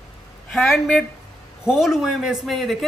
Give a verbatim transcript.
handmade whole हुए हैं इसमें, ये देखें